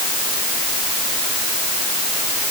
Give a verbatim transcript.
(no speech)